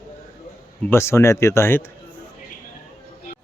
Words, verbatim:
बसवण्यात येत आहेत.